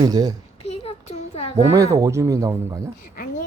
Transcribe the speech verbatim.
돼. 피넛 춤사가 몸에서 오줌이 나오는 거 아니야? 아니